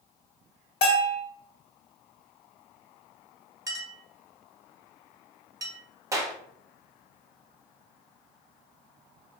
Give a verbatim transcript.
(no speech)